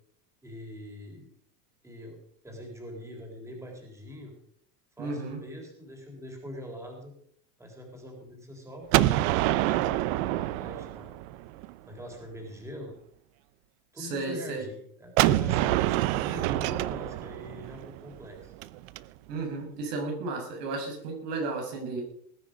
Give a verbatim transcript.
e, e azeite de oliva ali, bem batidinho, faz uhum. o misto, deixa, deixa congelado, aí você vai fazer uma comida, você só aquelas forminhas de gelo, tudo sei, sei. É, Uhum. Isso é muito massa. Eu acho isso muito legal, assim, de